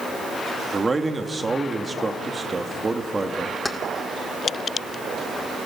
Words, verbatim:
The writing of solid instructive stuff fortified by